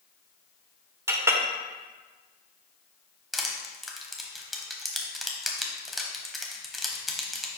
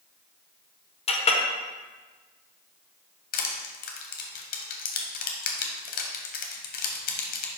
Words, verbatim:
(no speech)